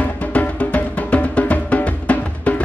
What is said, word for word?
(no speech)